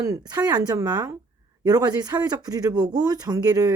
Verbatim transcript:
사회안전망, 여러 가지 사회적 불의를 보고 전개를